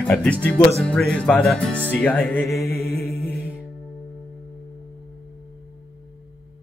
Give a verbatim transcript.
At least he wasn't raised by the C I A.